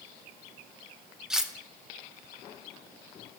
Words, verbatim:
(no speech)